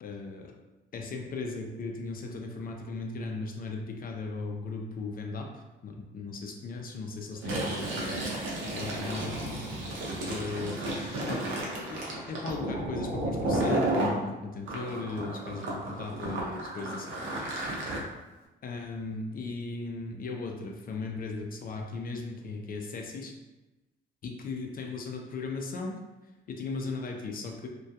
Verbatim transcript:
Uh, essa empresa que tinha um setor de informática muito grande, mas não era dedicada ao grupo Vendap, não, não sei se conheces, não sei se eles têm. É para alugar coisas para construção, contentores, casas confortáveis, coisas assim. Um, e, e a outra foi uma empresa que só há aqui mesmo, que é, que é a Cessis, e que tem uma zona de programação e tinha uma zona de I T, só que